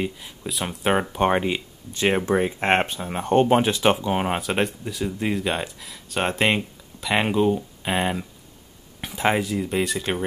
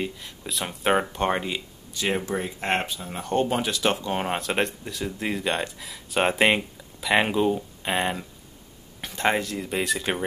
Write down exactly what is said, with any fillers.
with some third-party jailbreak apps and a whole bunch of stuff going on. So this this is these guys. So I think Pangu and Taiji is basically